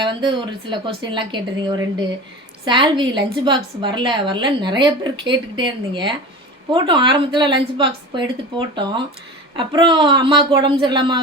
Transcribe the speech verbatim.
வந்து ஒரு சில கொஸ்டின்லாம் கேட்டிருந்தீங்க. ஒரு ரெண்டு சால்வி லஞ்ச் பாக்ஸ் வரல வரலன்னு நிறைய பேர் கேட்டுக்கிட்டே இருந்தீங்க. போட்டோம், ஆரம்பத்தில் லஞ்ச் பாக்ஸ் இப்போ எடுத்து போட்டோம். அப்புறம் அம்மாவுக்கு உடம்பு சரியில்லாமல்